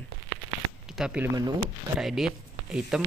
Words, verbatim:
Kita pilih menu, cara edit, item,